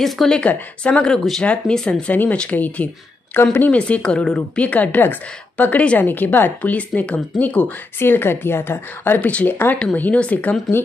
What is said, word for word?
इसको लेकर समग्र गुजरात में सनसनी मच गई थी। कंपनी में से करोड़ों रुपए का ड्रग्स पकड़े जाने के बाद पुलिस ने कंपनी को सील कर दिया था और पिछले आठ महीनों से कंपनी